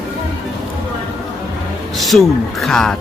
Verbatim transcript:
สุขา